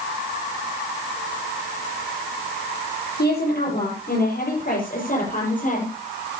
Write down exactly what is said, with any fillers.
He is an outlaw, and a heavy price is set upon his head.